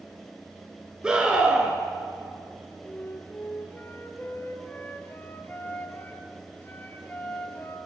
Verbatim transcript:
(no speech)